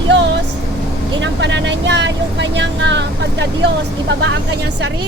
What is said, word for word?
Diyos, ginampanan niya yung kanyang uh, pagka-Diyos, ibaba ang kanyang sarili.